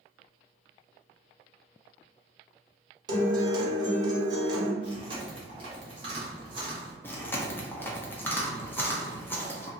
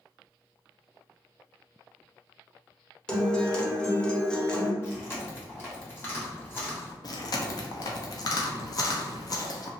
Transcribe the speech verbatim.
(no speech)